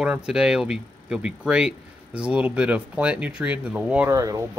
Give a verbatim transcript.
water them today. It'll be it'll be great. There's a little bit of plant nutrient in the water. I got a whole